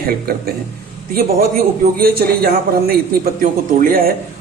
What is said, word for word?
Help करते हैं। तो ये बहुत ही उपयोगी है। चलिए यहाँ पर हमने इतनी पत्तियों को तोड़ लिया है